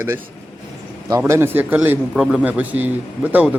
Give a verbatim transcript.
કદાચ તો આપણે એને ચેક કરી લઈએ હું પ્રોબ્લેમ હે, પછી બતાવું.